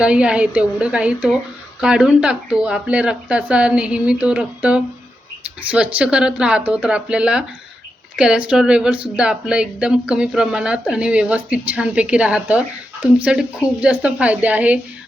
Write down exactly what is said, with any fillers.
काही आहे तेवढं काही तो काढून टाकतो. आपल्या रक्ताचा नेहमी तो रक्त स्वच्छ करत राहतो. तर आपल्याला कोलेस्ट्रॉल लेवलसुद्धा आपलं एकदम कमी प्रमाणात आणि व्यवस्थित छानपैकी राहतं. तुमच्यासाठी खूप जास्त फायदे आहे.